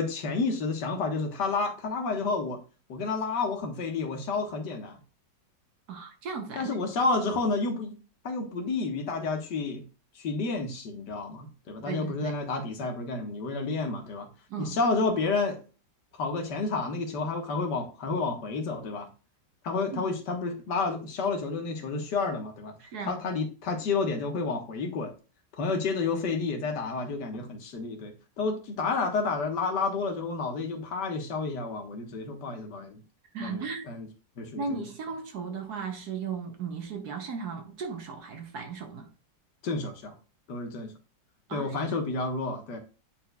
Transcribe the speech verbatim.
潜意识的想法就是他拉他拉过来之后，我我跟他拉，我很费力，我消很简单啊，这样子。但是我消了之后呢，又不，它又不利于大家去去练习，你知道吗？对吧？大家不是在那打比赛，不是干什么？你为了练嘛，对吧？你消了之后，别人跑个前场，那个球还还会往还会往回走，对吧？他会他会他不是拉了消了球之后，那个球是旋儿的嘛，对吧？他他离他击落点之后会往回滚。朋友接着又费力，再打的话就感觉很吃力，对，都打着打着打着拉拉多了之后，脑子里就啪就消一下哇，我就直接说不好意思不好意思。嗯，就是那你消球的话是用你是比较擅长正手还是反手呢？正手消，都是正手。对，我反手比较弱，对。